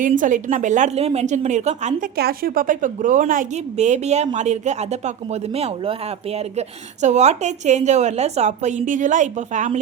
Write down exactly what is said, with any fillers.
அப்படின்னு சொல்லிட்டு நம்ம எல்லா இடத்துலையுமே மென்ஷன் பண்ணியிருக்கோம். அந்த கேஷ்யூ பாப்பா இப்போ க்ரோன் ஆகி பேபியாக மாறி இருக்குது. அதை பார்க்கும்போதுமே அவ்வளோ ஹாப்பியாக இருக்குது. ஸோ வாட் ஏ சேஞ்ச் ஓவரில். ஸோ அப்போ இண்டிவிஜுவலாக இப்போ ஃபேமிலி